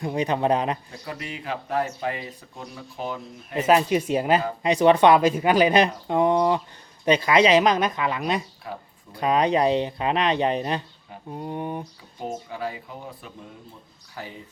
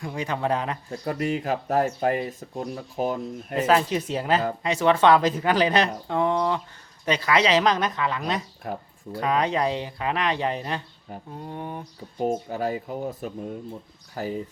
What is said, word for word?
ไม่ธรรมดานะแต่ก็ดีครับได้ไปสกลนครไปสร้างชื่อเสียงนะให้สุวรรณฟาร์มไปถึงนั้นเลยนะอ๋อแต่ขาใหญ่มากนะขาหลังนะครับขาใหญ่ขาหน้าใหญ่นะครับอ๋อกระโปรงอะไรเขาเสมอหมดไข่